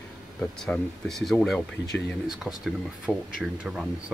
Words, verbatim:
But um, this is all L P G and it's costing them a fortune to run. So